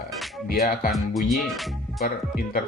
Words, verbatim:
dia akan bunyi per interval